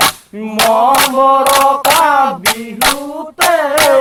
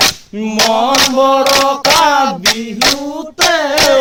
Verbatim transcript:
মন বড় কাঁদ বিহুতে